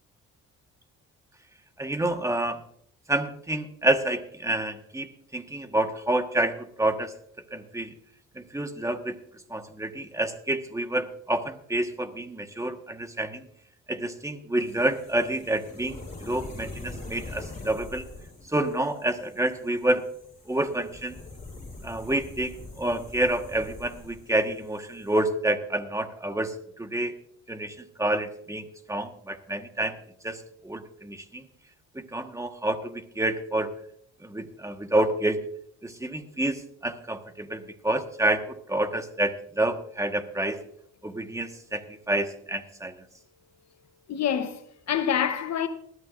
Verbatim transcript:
And you know, uh, something else I uh, keep thinking about how childhood taught us the confu- confused love with responsibility. As kids, we were often praised for being mature, understanding, adjusting. We learned early that being low maintenance made us lovable. So now, as adults, we were overfunction. Uh, we take uh, care of everyone. We carry emotional loads that are not ours. Today, generations call it being strong, but many times it's just old conditioning. We don't know how to be cared for with, uh, without guilt. Receiving feels uncomfortable because childhood taught us that love had a price: obedience, sacrifice, and silence. Yes, and that's why